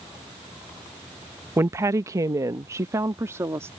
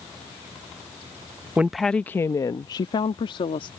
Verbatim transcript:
When Patty came in, she found Priscilla